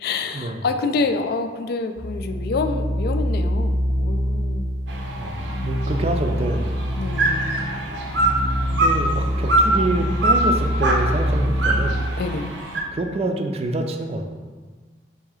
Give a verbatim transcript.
네. 아 근데 아 근데 그건 좀 위험 위험했네요. 어. 뭐 그렇긴 하죠. 근데 네. 그 막 격투기 끊어졌을 때 생각하는 것보다는 네네. 그것보다는 좀 덜 다치는 것 같아요.